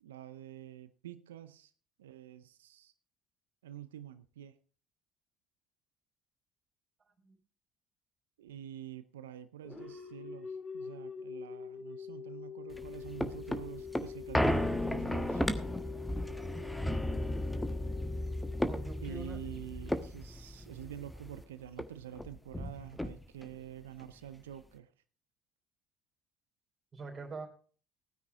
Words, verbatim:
La de picas es el último en pie. Y por ahí, por esos estilos. O sea, la, no sé, no me acuerdo cuáles son las otras cositas. Y eso es bien loco porque ya en la tercera temporada hay que ganarse al Joker. O sea, que está